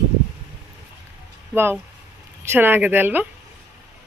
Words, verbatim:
Wow, ಚೆನ್ನಾಗಿದೆ ಅಲ್ವಾ?